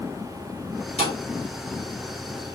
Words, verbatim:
(no speech)